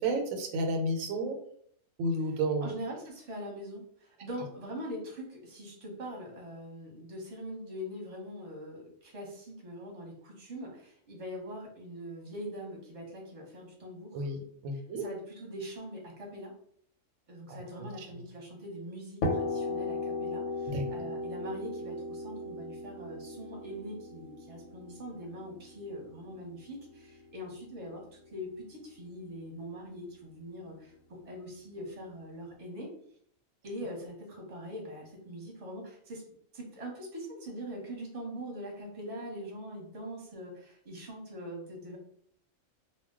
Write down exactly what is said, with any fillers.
fait, ça se fait à la maison ou ou En dans général, ça se fait à la maison. Dans d'accord. vraiment les trucs, si je te parle, hem, de cérémonie de henné vraiment, heu, classique, mais vraiment dans les coutumes, il va y avoir une, vieille dame qui va être là, qui va faire du tambour. Oui. Mmh Ça va mh. être plutôt des chants, mais a cappella. Donc ça va être vraiment la famille qui va chanter des musiques traditionnelles a cappella, heu D'accord. et la mariée qui va être au centre, on va lui faire, heu, son henné qui qui est resplendissant, des mains aux pieds, heu, vraiment magnifiques et ensuite, il va y avoir toutes les petites filles, les non mariées qui vont venir, heu, pour elles aussi, heu, faire, heu, leur henné et heu, ça va être pareil, bah, cette musique vraiment c'est s c'est un peu spécial de se dire: «Il y a que du tambour, de l'a cappella», les gens ils dansent, heu, ils chantent, heu, de de